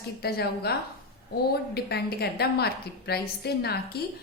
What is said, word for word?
ਕੀਤਾ ਜਾਊਗਾ ਉਹ ਡਿਪੈਂਡ ਕਰਦਾ ਮਾਰਕੀਟ ਪ੍ਰਾਈਸ ਤੇ, ਨਾ ਕਿ